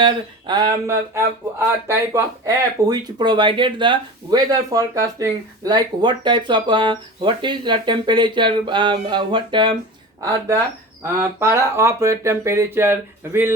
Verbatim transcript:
Um, a, a type of app which provided the weather forecasting, like what types of uh, what is the temperature, um, uh, what um, are the uh, para of temperature will